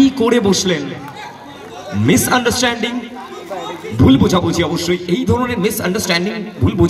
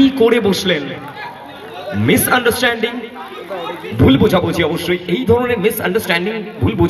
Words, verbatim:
কি করে বসলেন? মিস আন্ডারস্ট্যান্ডিং, ভুল বোঝাবুঝি, অবশ্যই এই ধরনের মিস আন্ডারস্ট্যান্ডিং, ভুল বোঝা